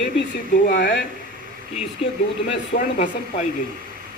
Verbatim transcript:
ये भी सिद्ध हुआ है कि इसके दूध में स्वर्ण भस्म पाई गई।